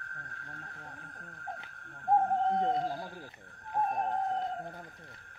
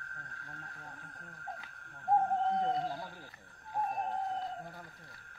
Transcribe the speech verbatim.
Mama ko ako. Hindi, mama ko. Kasi, kasi,